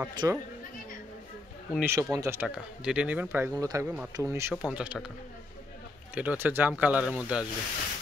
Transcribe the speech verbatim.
মাত্র উনিশশো পঞ্চাশ টাকা। যেটা নেবেন প্রাইসগুলো থাকবে মাত্র উনিশশো পঞ্চাশ টাকা। এটা হচ্ছে জাম কালারের মধ্যে আসবে।